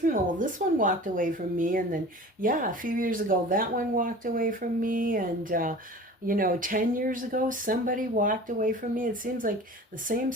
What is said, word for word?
Oh, this one walked away from me, and then, yeah, a few years ago, that one walked away from me, and, uh, you know, ten years ago, somebody walked away from me. It seems like the same